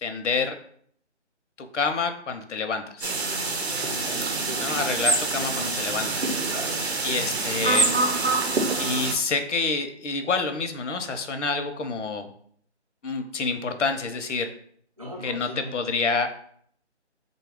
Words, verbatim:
tender tu cama cuando te levantas, ¿no? Arreglar tu cama cuando te levantas. Y este, y sé que igual lo mismo, ¿no? O sea, suena algo como mm, sin importancia, es decir, No, que no, no te sí. podría